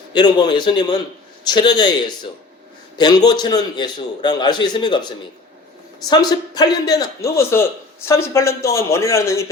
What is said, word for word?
여러분 보면 예수님은 최다자의 예수, 뱅 고치는 예수라는 걸 알 수 있습니까? 없습니까? 삼십팔 년 된, 누워서 삼십팔 년 동안 모내라는 이